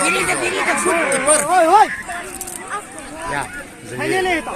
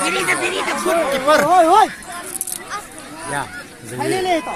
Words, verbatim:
Diri ka, diri ka, food. Oy, oy, oy. Ya, ini nih itu.